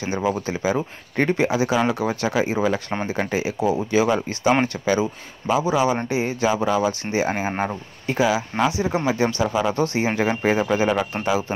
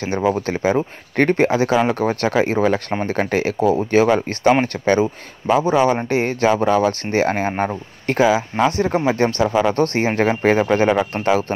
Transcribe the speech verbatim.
చంద్రబాబు తెలిపారు. టీడీపీ అధికారంలోకి వచ్చాక ఇరవై లక్షల మంది కంటే ఎక్కువ ఉద్యోగాలు ఇస్తామని చెప్పారు. బాబు రావాలంటే జాబు రావాల్సిందే అని అన్నారు. ఇక నాసిరకం మద్యం సరఫరాతో సీఎం జగన్ పేద ప్రజల రక్తం తాగుతున్నారు.